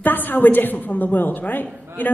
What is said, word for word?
That's how we're different from the world, right? You know,